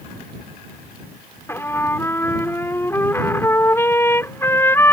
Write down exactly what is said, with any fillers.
(no speech)